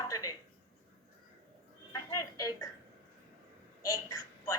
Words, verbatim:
Saturday. I had egg. Egg, but